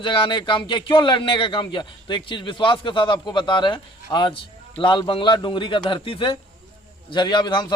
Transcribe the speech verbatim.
जगाने का काम किया, क्यों लड़ने का काम किया। तो एक चीज़ विश्वास के साथ आपको बता रहे हैं, आज लाल बंगला डुंगरी का धरती से झरिया विधानसभा